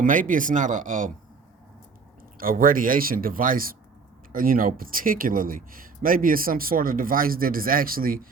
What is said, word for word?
Maybe it's not a, a a radiation device, you know, particularly. Maybe it's some sort of device that is actually